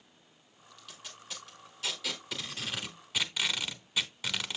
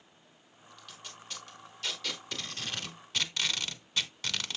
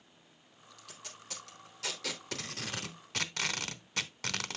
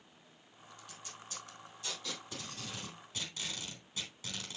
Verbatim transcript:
(no speech)